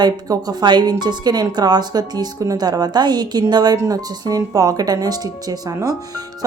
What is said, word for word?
వైపుకి ఒక ఫైవ్ ఇంచెస్కి నేను క్రాస్గా తీసుకున్న తర్వాత ఈ కింద వైపుని వచ్చేసి నేను పాకెట్ అనేది స్టిచ్ చేశాను. సో